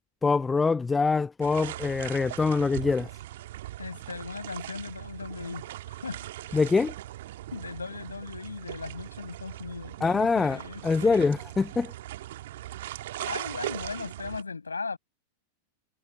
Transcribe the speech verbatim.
Pop, rock, jazz, pop, eh, reggaetón, lo que quieras. Este, alguna canción de W W E, ¿De quién? de W W E, de las luchas de Estados Unidos. Ah, ¿en serio? Bueno, bueno, temas de entrada.